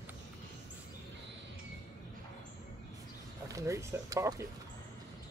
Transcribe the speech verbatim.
I can reach that pocket.